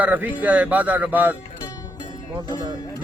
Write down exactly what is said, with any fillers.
Rafik Bazar Baz.